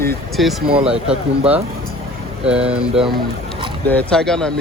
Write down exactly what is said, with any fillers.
It tastes more like cucumber, and um, the tiger nut